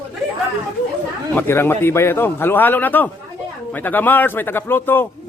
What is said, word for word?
Matirang matibay na to. Halo-halo na to. May taga Mars, may taga Pluto.